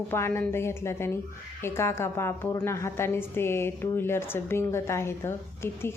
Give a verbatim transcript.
खूप आनंद घेतला त्यांनी. हे काका पहा पूर्ण हातानेच ते टू व्हीलरचं भिंगत आहेत. किती